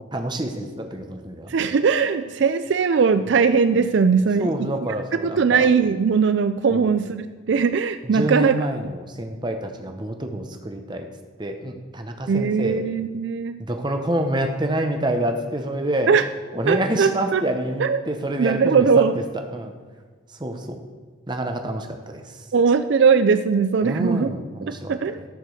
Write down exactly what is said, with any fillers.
楽しい先生だったけど、先生も大変ですよね。そういうやったことないものの顧問するってなかなか。じゅうねんまえの先輩たちがボート部を作りたいっつって、うん、田中先生、えー、どこの顧問もやってないみたいだっつって、それでお願いしますってやりに行って、それでやることにしたってさ、うん、そうそう、なかなか楽しかったです。面白いですね、それも。うん、面白かった。